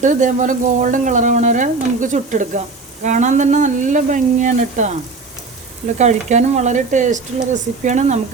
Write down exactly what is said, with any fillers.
ഇതേപോലെ ഗോൾഡൻ കളറാവണ വരെ നമുക്ക് ചുട്ടെടുക്കാം. കാണാൻ തന്നെ നല്ല ഭംഗിയാണ് കേട്ടോ. കഴിക്കാനും വളരെ ടേസ്റ്റുള്ള റെസിപ്പിയാണ്. നമുക്ക്